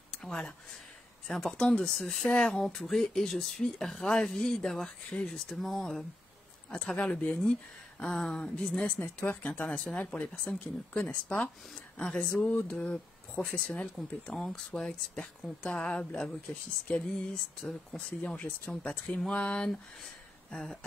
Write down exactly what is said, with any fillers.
Voilà. C'est important de se faire entourer et je suis ravie d'avoir créé justement, euh, à travers le B N I, un business network international pour les personnes qui ne connaissent pas, un réseau de professionnels compétents, que ce soit experts comptables, avocats fiscalistes, conseillers en gestion de patrimoine, euh,